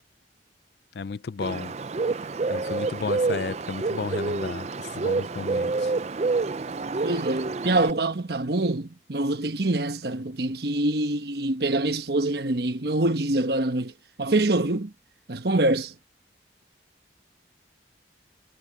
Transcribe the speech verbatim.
É muito bom. É, foi muito bom essa época, é muito bom relembrar esses bons momentos. Pois é. Pia, o papo tá bom, mas eu vou ter que ir nessa, cara, que eu tenho que pegar minha esposa e minha neném e comer um rodízio agora à noite. Mas fechou, viu? Mas conversa.